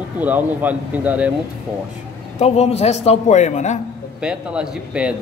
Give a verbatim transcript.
cultural no Vale do Pindaré é muito forte. Então vamos recitar o poema, né? Pétalas de Pedra.